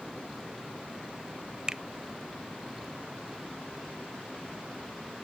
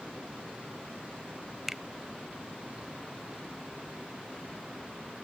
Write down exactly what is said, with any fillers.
(no speech)